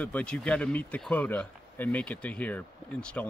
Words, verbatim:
But you've got to meet the quota and make it to here in Stolen.